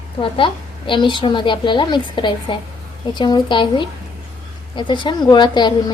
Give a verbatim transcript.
तो आता या मिश्रणामध्ये आपल्याला मिक्स करायचा आहे. याच्यामुळे काय होईल, याचा छान गोळा तयार होईल.